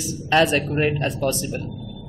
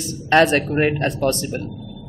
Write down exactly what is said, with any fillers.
as accurate as possible.